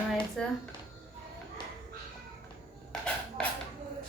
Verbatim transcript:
व्हायचं